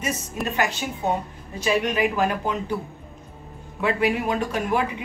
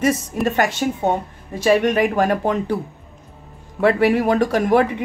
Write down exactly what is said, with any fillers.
this in the fraction form, which I will write one upon two. But when we want to convert it